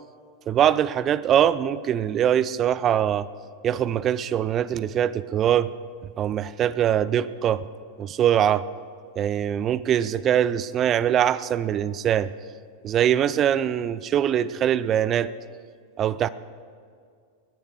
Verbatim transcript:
في بعض الحاجات اه ممكن ال إيه آي الصراحة ياخد مكان الشغلانات اللي فيها تكرار أو محتاجة دقة وسرعة. يعني ممكن الذكاء الاصطناعي يعملها أحسن من الإنسان، زي مثلا شغل إدخال البيانات أو